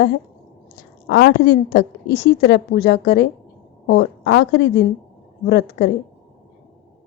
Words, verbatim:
है। आठ दिन तक इसी तरह पूजा करें और आखिरी दिन व्रत करें।